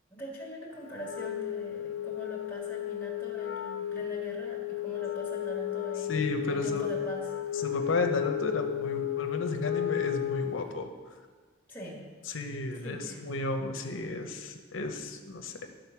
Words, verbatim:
De hecho, hay una comparación de cómo lo pasa el Minato en plena guerra y cómo lo pasa el Naruto Sí, en, pero en tiempos de su, paz. su papá de Naruto era muy, al menos en anime, es muy guapo. Sí, Sí, es muy, oh, sí, es, es, no sé.